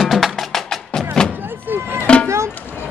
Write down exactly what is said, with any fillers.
Film.